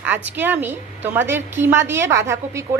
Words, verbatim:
আজকে আমি তোমাদের কিমা দিয়ে বাঁধাকপি করে